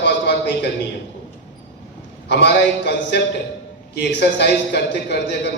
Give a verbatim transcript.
बकवास नहीं करनी है हमको। हमारा एक कंसेप्ट है कि एक्सरसाइज करते करते अगर